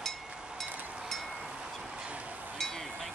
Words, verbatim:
Thank you. Thank